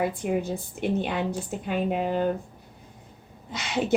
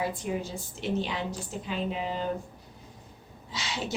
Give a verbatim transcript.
It's here just in the end just to kind of get